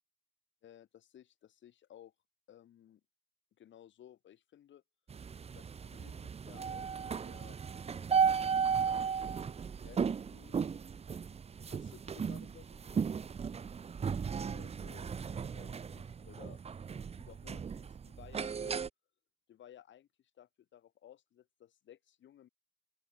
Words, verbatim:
Äh, das sehe ich das sehe ich auch, ähm, genau so, weil ich finde, dass ja auch der generell diese Zustände oder überhaupt, die war ja die war ja eigentlich dafür darauf ausgesetzt, dass sechs junge